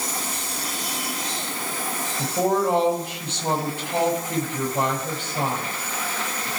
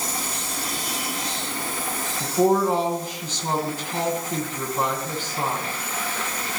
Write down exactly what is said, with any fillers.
Before it all, she saw the tall figure by her side.